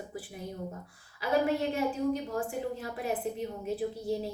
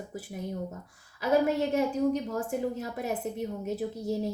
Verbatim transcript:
सब कुछ नहीं होगा। अगर मैं ये कहती हूँ कि बहुत से लोग यहाँ पर ऐसे भी होंगे जो कि ये नहीं